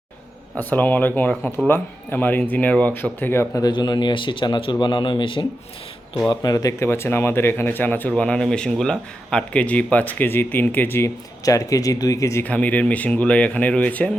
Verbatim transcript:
আসসালামু আলাইকুম রহমতুল্লাহ। আমার ইঞ্জিনিয়ার ওয়ার্কশপ থেকে আপনাদের জন্য নিয়ে আসছি চানাচুর বানানোর মেশিন। তো আপনারা দেখতে পাচ্ছেন আমাদের এখানে চানাচুর বানানোর মেশিনগুলো আট কেজি, পাঁচ কেজি, তিন কেজি, চার কেজি, দুই কেজি খামিরের মেশিনগুলো এখানে রয়েছে।